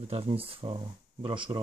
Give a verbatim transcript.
wydawnictwo broszurowe.